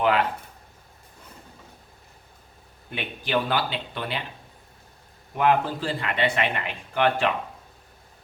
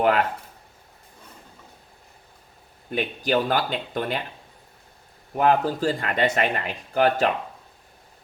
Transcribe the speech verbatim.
ตัวเหล็กเกลียวน็อตเนี่ยตัวเนี้ยว่าเพื่อนๆหาได้ไซส์ไหนก็เจาะ